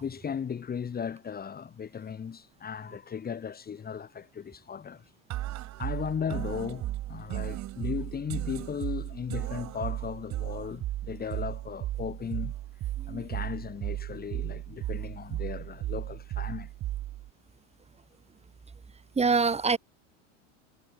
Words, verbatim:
which can decrease that uh, vitamins and trigger that seasonal affective disorders. I wonder though, uh, like, do you think people in different parts of the world they develop a coping mechanism naturally, like depending on their uh, local climate? Yeah, I